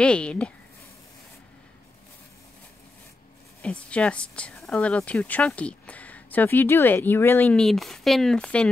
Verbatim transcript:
shade is just a little too chunky. So if you do it, you really need thin, thin